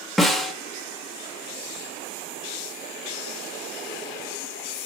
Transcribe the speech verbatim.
(no speech)